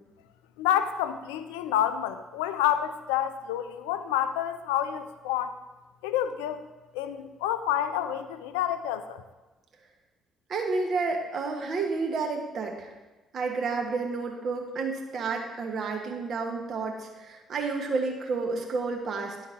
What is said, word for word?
That's completely normal. Old habits die slowly. What matters is how you respond. Did you give in or find a way to redirect yourself? I redirect, uh, I redirect that. I grabbed a notebook and start uh, writing down thoughts I usually cro- scroll past.